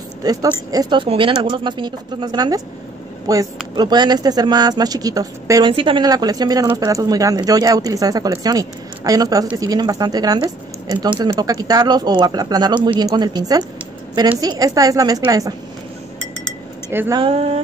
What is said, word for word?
estos, estos como vienen algunos más finitos, otros más grandes, pues lo pueden este hacer más, más chiquitos. Pero en sí también en la colección vienen unos pedazos muy grandes. Yo ya he utilizado esa colección y hay unos pedazos que sí vienen bastante grandes. Entonces me toca quitarlos o aplanarlos muy bien con el pincel. Pero en sí esta es la mezcla esa. Es la